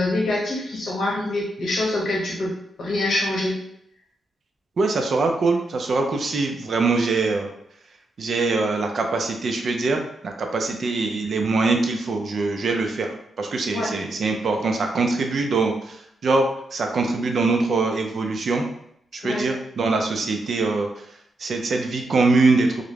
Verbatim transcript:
négatifs qui sont arrivés, des choses auxquelles tu peux rien changer? Oui, ça sera cool. Ça sera cool si vraiment j'ai euh, j'ai euh, la capacité, je peux dire, la capacité et les moyens qu'il faut. Je, je vais le faire parce que c'est Ouais. c'est- c'est important. Ça contribue dans, genre, ça contribue dans notre euh, évolution, je peux dire, Ouais. dans la société. euh, cette, cette vie commune, d'être